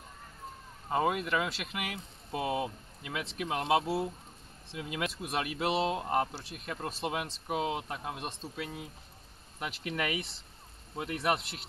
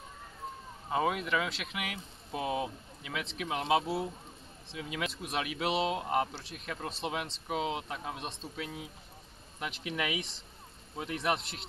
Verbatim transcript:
Ahoj, zdravím všechny. Po německém Elmabu se mi v Německu zalíbilo a pro Čechy a pro Slovensko tak máme zastoupení značky Nace. Budete ji znát všichni.